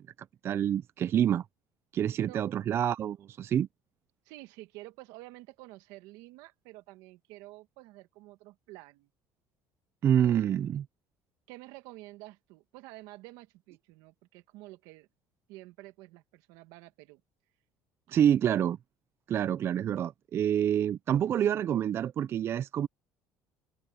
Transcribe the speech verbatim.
la capital que es Lima. ¿Quieres irte a No, otros lados o así? sí, sí, quiero pues obviamente conocer Lima, pero también quiero pues hacer como otros planes. Mm, Eh, ¿Qué me recomiendas tú? Pues además de Machu Picchu, ¿no? Porque es como lo que siempre pues las personas van a Perú. sí, claro, claro, claro, es verdad. Eh, tampoco lo iba a recomendar porque ya es como